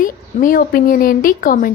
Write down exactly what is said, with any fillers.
మీ opinion ఏంటి comment